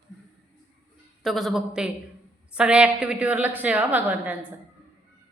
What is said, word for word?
तो कसं बघते. सगळ्या ॲक्टिव्हिटीवर लक्ष आहे भगवंतांचं.